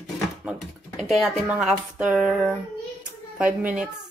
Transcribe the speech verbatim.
Mag-antay natin mga after five minutes.